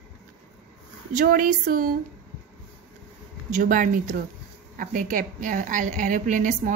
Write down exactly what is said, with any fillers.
જોડીશું। જો બાળ મિત્રો આપણે કેપ એરોપ્લેનને સ્મોલ